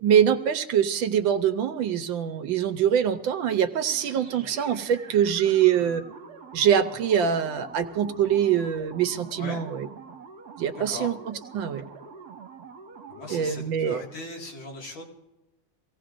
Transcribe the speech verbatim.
Mais n'empêche que ces débordements, ils ont ils ont duré longtemps, hein. Il y a pas si longtemps que ça, en fait, que j'ai, heu, j'ai appris à à contrôler, heu, mes Ouais. sentiments, ouais. Il y a pas si D'accord. longtemps que ça, ouais. Moi, c'est Heu, ça a pu mais arrêter ce genre de choses.